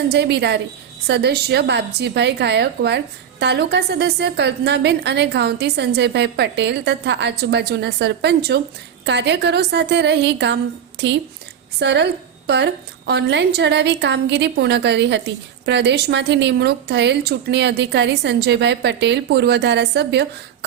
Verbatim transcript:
સંજય બિરારી, સદસ્ય બાપજીભાઈ ગાયકવાડ, તાલુકા સદસ્ય કલ્પનાબેન અને ગાંવતી સંજયભાઈ પટેલ તથા આજુબાજુના સરપંચો કાર્યકરો સાથે રહી ગામથી સરળ પર ઓનલાઈન ચડાવી કામગીરી પૂર્ણ કરી હતી। પ્રદેશમાંથી નિમણૂક થયેલ ચૂંટણી અધિકારી સંજયભાઈ પટેલ, પૂર્વ ધારાસભ્ય